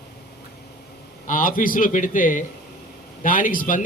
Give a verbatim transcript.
ఆ ఆఫీసులో పెడితే దానికి స్పంది